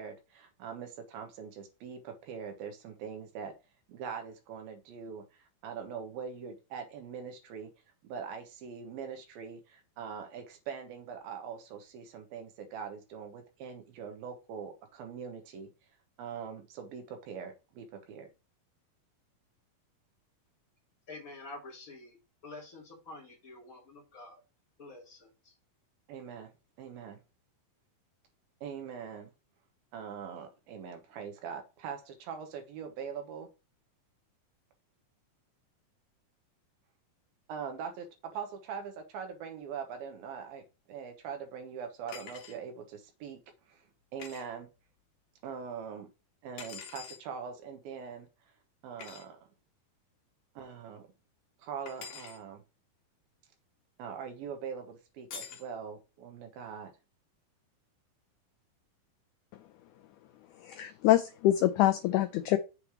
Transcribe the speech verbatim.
Uh, Mister Thompson, just be prepared. There's some things that God is going to do. I don't know where you're at in ministry, but I see ministry uh, expanding, but I also see some things that God is doing within your local community. Um, so be prepared. Be prepared. Amen. I receive blessings upon you, dear woman of God. Blessings. Amen. Amen. Amen. Uh, amen. Praise God. Pastor Charles, are you available? Uh, Doctor Apostle Travis, I tried to bring you up. I didn't know. I, I tried to bring you up, so I don't know if you're able to speak. Amen. Um, and Pastor Charles, and then uh, uh, Carla, uh, uh, are you available to speak as well, woman of God? Blessings, Apostle Doctor